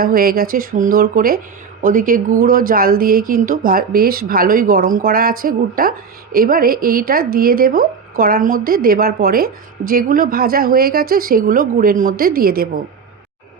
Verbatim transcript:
হয়ে গেছে সুন্দর করে। ওদিকে গুড় ও জাল দিয়ে কিন্তু বেশ ভালোই গরম করা আছে গুড়টা। এবারে এইটা দিয়ে দেব কড়ার মধ্যে। দেবার পরে যেগুলো ভাজা হয়ে গেছে সেগুলো গুড়ের মধ্যে দিয়ে দেব।